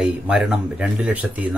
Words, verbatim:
മരണം രണ്ട് ലക്ഷത്തി